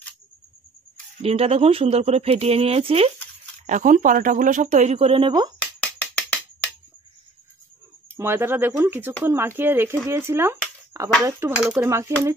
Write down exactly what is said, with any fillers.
ডিমটা দেখুন সুন্দর করে ফেটিয়ে নিয়েছি। এখন পরোটাগুলো সব তৈরি করে নেব। ময়দাটা দেখুন কিছুক্ষণ মাখিয়ে রেখে দিয়েছিলাম, আবারও একটু ভালো করে মাখিয়ে নিচ্ছি।